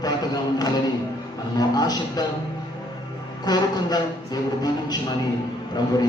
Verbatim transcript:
పాటగా ఉండాలని మనం ఆశిద్దాం, కోరుకుందాం. దేవుడు దీవించమని ప్రభువు